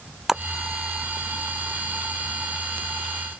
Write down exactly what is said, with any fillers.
(no speech)